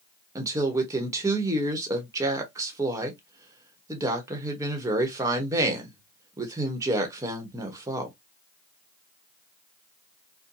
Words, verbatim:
until within two years of Jack's flight, the doctor had been a very fine man, with whom Jack found no fault.